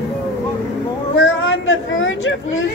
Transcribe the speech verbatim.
We're on the verge of losing